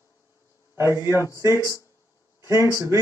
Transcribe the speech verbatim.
Axiom six, kings